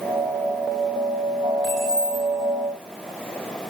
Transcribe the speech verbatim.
(no speech)